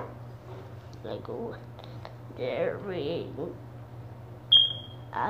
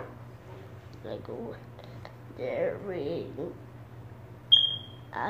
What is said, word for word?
Like what? There we